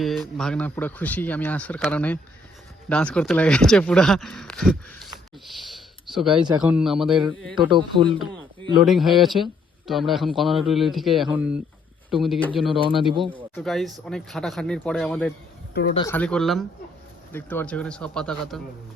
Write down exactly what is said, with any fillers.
ভাগনা পুরা খুশি আমি আসার কারণে, ডান্স করতে লেগেছে পুরা। সো গাইস এখন আমাদের টোটো ফুল লোডিং হয়ে গেছে, তো আমরা এখন কর্নারটুলি থেকে এখন টুঙ্গিদিঘির জন্য রওনা দিব। তো গাইস অনেক খাটাখাটনির পরে আমাদের টোটোটা খালি করলাম, দেখতে পাচ্ছি এখানে সব পাতা কাতা।